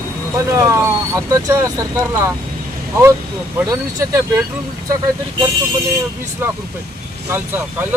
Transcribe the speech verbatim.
पण आताच्या सरकारला अहो फडणवीसच्या त्या बेडरूमचा काहीतरी खर्च म्हणजे वीस लाख रुपये कालचा काल